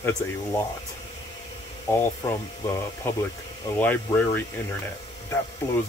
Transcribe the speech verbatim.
That's a lot. All from the public library internet. That blows